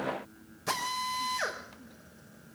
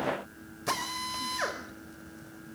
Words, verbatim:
(no speech)